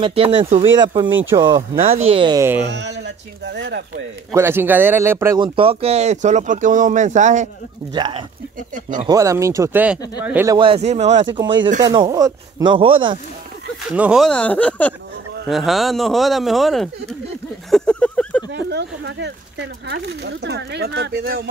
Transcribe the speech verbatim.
metiendo en su vida, pues, Mincho, nadie. ¿Cuál es la chingadera, pues? Con la chingadera le preguntó que solo porque unos mensajes, ya. No joda, Mincho, usted. Él le voy a decir mejor así como dice usted, no joda, no joda, no joda. Ajá, no joda, mejor. Loco, más que te enojas un minuto,